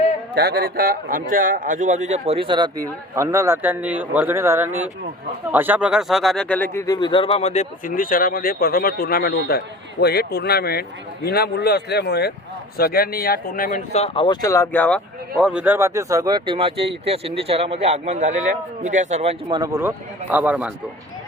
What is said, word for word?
त्याकरिता आमच्या आजूबाजूच्या परिसरातील अन्नदात्यांनी वर्गणीदारांनी अशा प्रकारे सहकार्य केले की ते विदर्भामध्ये सिंधी शहरामध्ये प्रथमच टुर्नामेंट होत आहे व हे टुर्नामेंट विनामूल्य असल्यामुळे सगळ्यांनी या टुर्नामेंटचा अवश्य लाभ घ्यावा व विदर्भातील सगळ्या टीमाचे इथे सिंधी शहरामध्ये आगमन झालेले आहे। मी त्या सर्वांचे मनपूर्वक आभार मानतो।